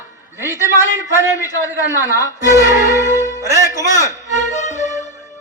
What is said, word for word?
నీతి మాలిన పనేమి కాదు కన్నానా. అరే కుమార్,